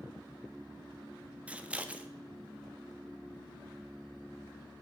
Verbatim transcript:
(no speech)